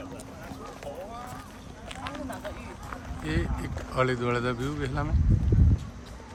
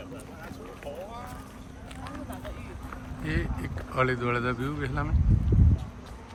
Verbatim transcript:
ਇਹ ਇੱਕ ਆਲੇ ਦੁਆਲੇ ਦਾ ਵਿਊ ਵੇਖ ਲਾਂ ਮੈਂ।